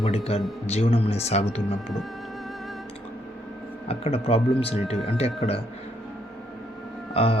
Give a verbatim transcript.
బడిక జీవనం అనేది సాగుతున్నప్పుడు అక్కడ ప్రాబ్లమ్స్ అనేటివి అంటే అక్కడ